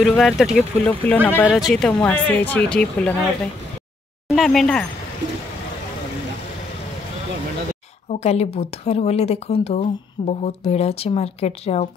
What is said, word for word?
गुरुवार तो टे फूल फूल नबार अच्छी तो मुझे आसी फूल नापे मेढ़ा मेढ़ा आ काली बुधवार बोली देखो बहुत भिड़ अच्छी मार्केट रे।